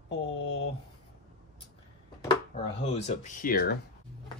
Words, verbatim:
bowl or a hose up here.